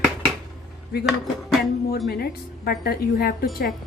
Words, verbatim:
we're gonna cook ten more minutes, but uh, you have to check